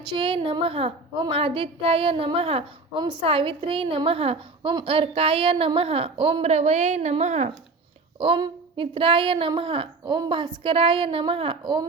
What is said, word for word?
चे नमः, ओम आदित्याय नमः, ओम सावित्री नमः, ओम अर्काय नमः, ओम रवये नमः, ओम मित्राय नमः, ओम भास्कराय नमः, ओम